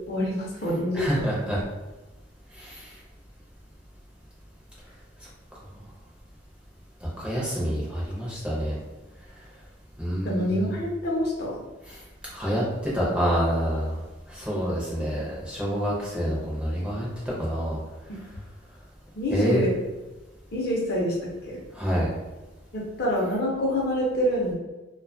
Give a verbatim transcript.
終わりますもんねそっか、中休みありましたね。うん、何が流行ってました？流行ってた、ああそうですね、小学生の頃何が流行ってたかな。にじゅう、にじゅういっさいでしたっけ？はい。やったらななこ離れてるん